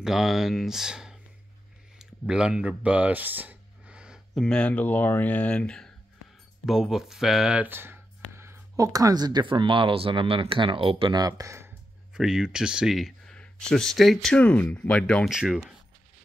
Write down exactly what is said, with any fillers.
Guns, Blunderbuss, The Mandalorian, Boba Fett, all kinds of different models that I'm going to kind of open up for you to see. So stay tuned, why don't you?